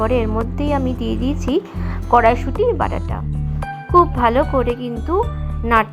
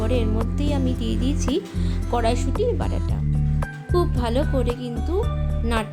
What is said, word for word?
পরে এর মধ্যেই আমি দিয়ে দিয়েছি কড়াইশুঁটির বাটাটা। খুব ভালো করে কিন্তু নাড়তে